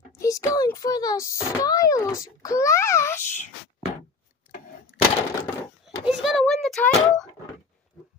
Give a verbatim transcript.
He's going for the Styles Clash. He's gonna win the title?